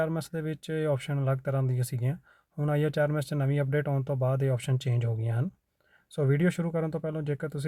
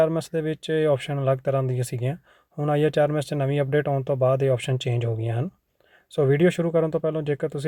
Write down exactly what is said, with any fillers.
ਚਾਰਮਸ ਦੇ ਵਿੱਚ ਇਹ ਆਪਸ਼ਨ ਅਲੱਗ ਤਰ੍ਹਾਂ ਦੀਆਂ ਸੀਗੀਆਂ। ਹੁਣ ਆਈ ਐਚ ਆਰ ਐਮ ਐਸ 'ਚ ਨਵੀਂ ਅਪਡੇਟ ਆਉਣ ਤੋਂ ਬਾਅਦ ਇਹ ਆਪਸ਼ਨ ਚੇਂਜ ਹੋ ਗਈਆਂ ਹਨ। ਸੋ ਵੀਡੀਓ ਸ਼ੁਰੂ ਕਰਨ ਤੋਂ ਪਹਿਲਾਂ ਜੇਕਰ ਤੁਸੀਂ